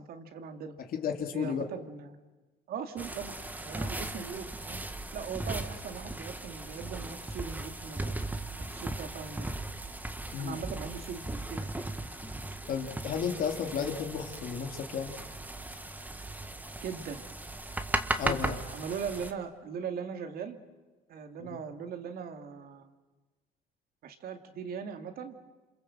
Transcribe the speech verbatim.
طبعا مش غني عندنا. أكيد أكل هي سوري بقى. عامة يعني اه سوري طبعا، يعني ما فيش موجود. لا هو طبعا احسن واحد بيغطي بيرجع من نص سوري موجود في الموضوع. السوري ده طبعا انا عامة بحب السوري في الكيس. طب هل أنت أصلا في العادة بتطبخ لنفسك يعني؟ جدا أنا بقى. انا لولا اللي انا لولا اللي انا شغال آه، اللي انا لولا اللي انا بشتغل كتير يعني عامة